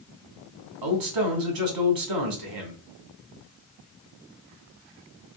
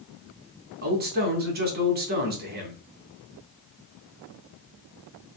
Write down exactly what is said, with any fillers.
Old stones are just old stones to him.